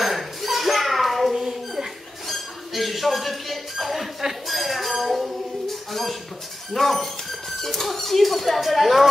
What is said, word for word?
Et je change de pied. Ah non, je suis pas. Non. C'est trop petit pour faire de la. Non.